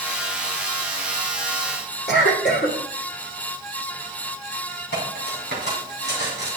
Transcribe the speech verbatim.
(no speech)